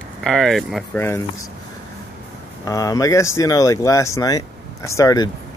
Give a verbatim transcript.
Alright, my friends. Um, I guess, you know, like last night, I started